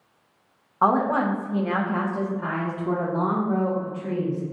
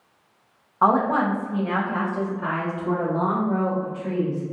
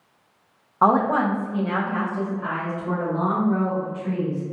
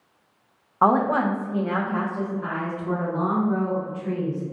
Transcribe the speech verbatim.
All at once he now cast his eyes toward a long row of trees.